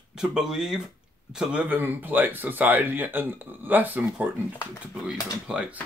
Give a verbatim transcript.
to believe, to live in polite society, and less important to believe in polite society.